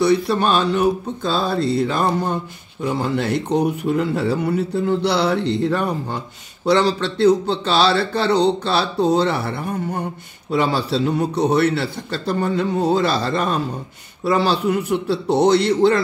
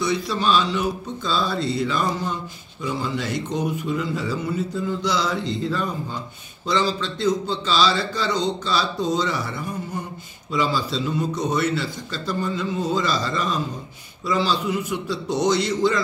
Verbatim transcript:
तो समान उपकारी रामा। परम नहीं को सुर नर मुनि तनुधारी रामा। परम प्रति उपकार करो का तोरा रामा। रम सन्मुख होई न सकत मन मोरा रामा। रम सुन सुत तोई उरण